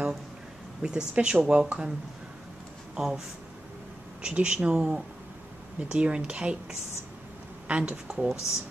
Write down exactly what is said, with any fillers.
with a special welcome of traditional Madeiran cakes and of course